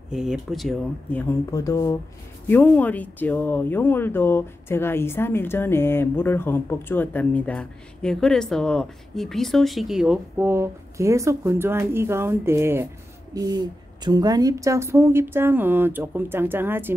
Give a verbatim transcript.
예, 예쁘죠. 예, 홍포도. 용월 있죠. 용월도 제가 이, 삼 일 전에 물을 흠뻑 주었답니다. 예, 그래서 이 비 소식이 없고 계속 건조한 이 가운데 이 중간 입장, 속 입장은 조금 짱짱하지만